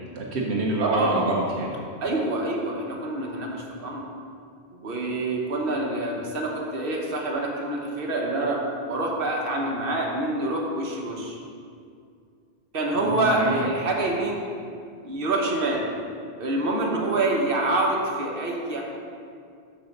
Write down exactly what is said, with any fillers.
أكيد منين الواقع يبقى آه، غلط يعني. أيوه، أيوه، إحنا كنا بنتناقش في الأمر، وكنا ال بس أنا كنت إيه، صاحب أنا الكلمة الأخيرة إن أنا باروح بقى أتعامل معاه منّي روح وِش لوِش. كان هو آه، الحاجة يمين يروح شمال، المهم إن هو يعارض في أي